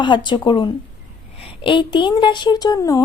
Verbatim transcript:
সাহায্য করুন। এই তিন রাশির জন্য